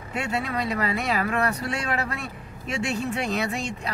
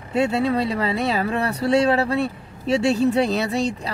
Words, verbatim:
त्यही त नि मैले भने हाम्रो सुलैबाट पनि यो देखिन्छ यहाँ चाहिँ